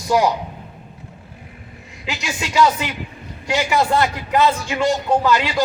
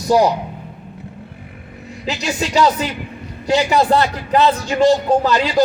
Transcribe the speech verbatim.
só. E que se case, que casar, que case de novo com o marido